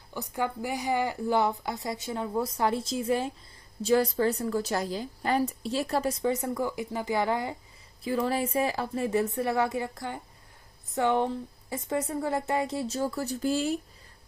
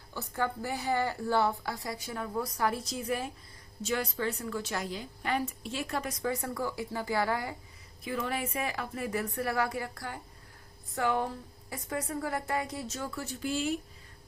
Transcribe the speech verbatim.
उस कप में है लव, अफेक्शन और वो सारी चीज़ें जो इस पर्सन को चाहिए। एंड ये कप इस पर्सन को इतना प्यारा है कि उन्होंने इसे अपने दिल से लगा के रखा है। सो so, इस पर्सन को लगता है कि जो कुछ भी